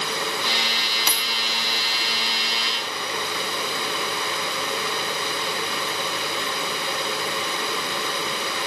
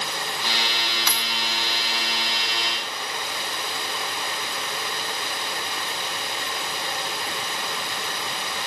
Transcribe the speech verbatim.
(no speech)